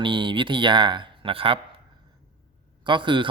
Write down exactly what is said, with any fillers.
ณีวิทยานะครับก็คือ